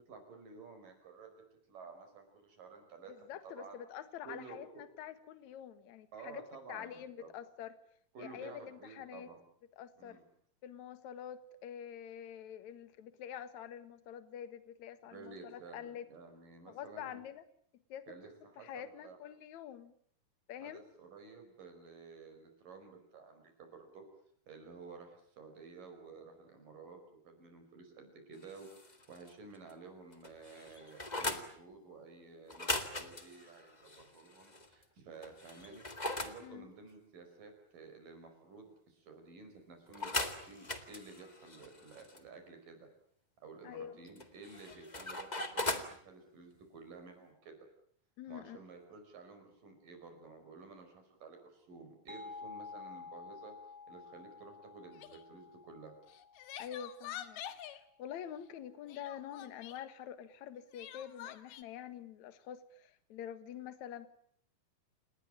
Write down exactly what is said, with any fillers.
بتطلع كل يوم، هي القرارات دي بتطلع مثلا كل شهرين ثلاثة، بالظبط، بس فطبعا بتأثر على حياتنا كله. بتاعت كل يوم، يعني اه حاجات في طبعا التعليم طبعا. بتأثر، آه، كله أيام بياخد بيه الامتحانات طبعا. بتأثر، مم. في المواصلات، آه، ال- بتلاقي أسعار المواصلات زادت، بتلاقي أسعار غالية المواصلات فعلا قلت. يعني فغصب مثلا. عننا السياسة كان بتدخل لسه في حصل حياتنا كل يوم. فاهم؟ حدث قريب ل- لترامب بتاع أمريكا برضه، اللي هو راح السعودية وراح الإمارات وخد منهم فلوس قد كده و- وهيشيل من عليهم آه، أي قروض وأي نقص مالي هيظبطه لهم. ف- فاهماني؟ دي برضه مم. من ضمن السياسات اللي المفروض السعوديين ذات نفسهم يبقوا عارفين إيه اللي بيحصل ل- لأجل كده، أو أيوه. الإماراتيين إيه اللي بيخلي برضه السعودية تخلي الفلوس دي كلها منهم كده. ما هو عشان مم. ما يفرضش عليهم رسوم ايه برضه، ما بقول لهم انا مش هفرض عليك رسوم، ايه الرسوم مثلا الباهظه اللي تخليك تروح تاخد الفلوس دي كلها. ايوه فاهمه. والله ممكن يكون ده نوع من انواع الحرب الحرب السياسيه، بما ان احنا يعني من الاشخاص اللي رافضين مثلا